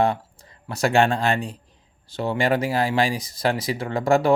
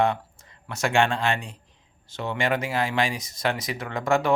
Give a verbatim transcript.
masaganang ani. So meron din nga Imay ni San Isidro Labrador.